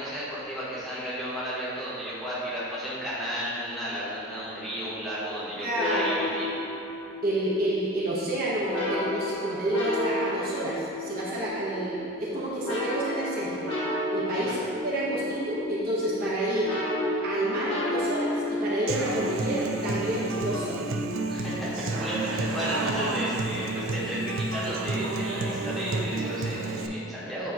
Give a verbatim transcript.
deportiva que salga yo para abierto donde yo pueda tirar, no sé, un canal, una laguna, un río, un lago donde yo pueda ir Claro. medir. El el el océano, tenemos, como te digo, está a dos horas. Si vas a la al es como que si estamos en el centro. Mi país es súper angostito, entonces para ir al mar, dos horas, y para ir a la cordillera también dos horas. Bueno, bueno, entonces, eh, pues tendré que quitarlos de de la lista de de estos en en Santiago.